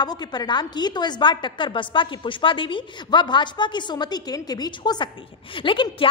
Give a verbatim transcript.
चुनावों के परिणाम की तो इस बार टक्कर बसपा की पुष्पा देवी व भाजपा की सुमति केन के बीच हो सकती है, लेकिन क्या